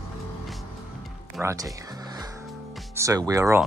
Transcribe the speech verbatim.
Righty, so we are on.